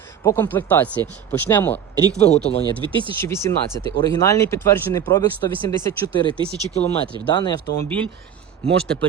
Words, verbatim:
По комплектації почнемо. Рік виготовлення дві тисячі вісімнадцятий. Оригінальний підтверджений пробіг сто вісімдесят чотири тисячі кілометрів. Даний автомобіль можете перевірити.